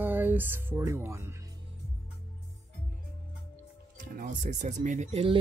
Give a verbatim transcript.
Size forty-one. And also it says made in Italy.